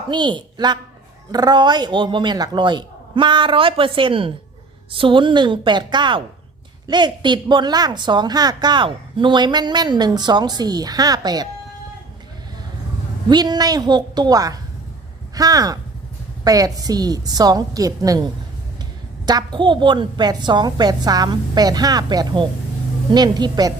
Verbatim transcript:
นี่หลักร้อยโอ้โมเมนต์หลักร้อยมาร้อยเปอร์เซ็นต์ศูนย์หนึ่งแปดเก้าเลขติดบนล่างสองห้าเก้าหน่วยแม่นแม่นหนึ่งสองสี่ห้าแปดวินในหกตัวห้าแปดสี่สองเจ็ดหนึ่งจับคู่บนแปดสองแปดสามแปดห้าแปดหกเน้นที่แปด